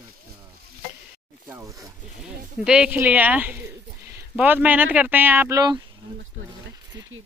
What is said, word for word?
क्या होता है। देख लिया, बहुत मेहनत करते हैं आप लोग।